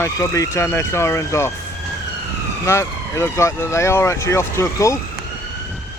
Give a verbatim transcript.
Most probably turn their sirens off. No, it looks like that they are actually off to a call.